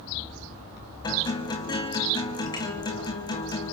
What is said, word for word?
(no speech)